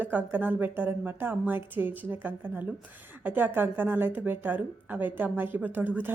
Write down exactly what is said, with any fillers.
కంకణాలు పెట్టారనమాట, అమ్మాయికి చేయించిన కంకణాలు. అయితే ఆ కంకణాలు అయితే పెట్టారు, అవైతే అమ్మాయికి ఇప్పుడు తొడుగుతారు.